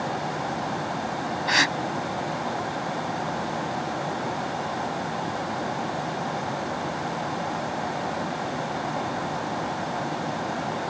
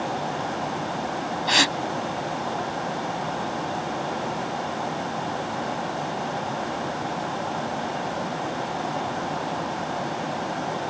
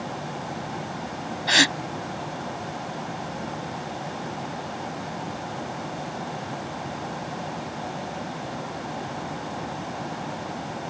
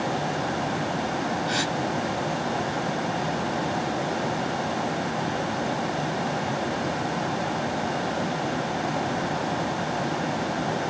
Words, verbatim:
(no speech)